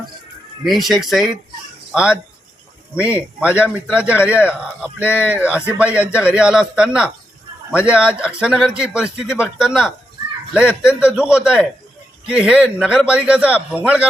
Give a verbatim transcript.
मी शेख सईद आज मी माझ्या मित्राच्या घरी आपले आसिफभाई यांच्या घरी आला असताना म्हणजे आज अक्षरनगरची परिस्थिती बघताना लय अत्यंत दुःख होत आहे की हे नगरपालिकेचा भोंगळ